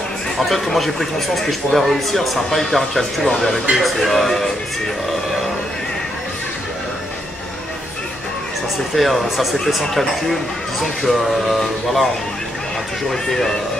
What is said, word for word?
En fait, comment j'ai pris conscience que je pouvais réussir, ça n'a pas été un calcul en vérité. C'est, euh, euh, ça s'est fait, euh, ça s'est fait sans calcul. Disons que euh, voilà, on, on a toujours été, euh,